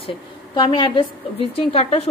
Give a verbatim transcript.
তো আমি address visiting কার্ডটা